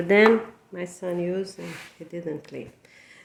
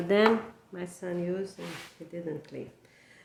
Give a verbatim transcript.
Then my son used and he didn't clean.